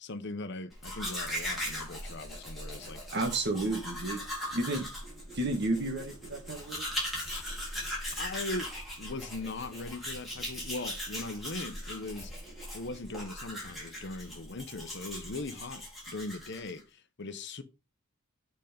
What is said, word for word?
something that I, I think that I want when I go travel somewhere is like absolutely, dude. You think do you think you'd be ready for that kind of wedding? I was not ready for that type of well, when I went it was it wasn't during the summertime, it was during the winter, so it was really hot during the day, but it's